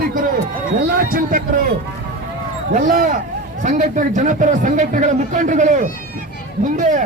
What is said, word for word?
ಎಲ್ಲ ಚಿಂತಕರು, ಎಲ್ಲ ಸಂಘಟನೆ, ಜನಪರ ಸಂಘಟನೆಗಳ ಮುಖಂಡರುಗಳು ಮುಂದೆ